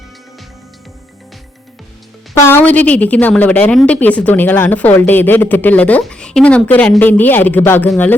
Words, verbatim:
അപ്പോൾ ആ ഒരു രീതിക്ക് നമ്മളിവിടെ രണ്ട് പീസ് തുണികളാണ് ഫോൾഡ് ചെയ്ത് എടുത്തിട്ടുള്ളത്. ഇനി നമുക്ക് രണ്ടിൻ്റെ അരിക് ഭാഗങ്ങൾ